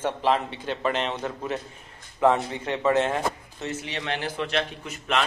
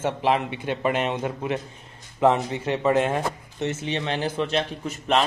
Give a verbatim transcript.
सब प्लांट बिखरे पड़े हैं, उधर पूरे प्लांट बिखरे पड़े हैं। तो इसलिए मैंने सोचा कि कुछ प्लांट